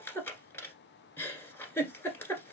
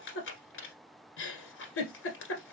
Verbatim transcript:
(no speech)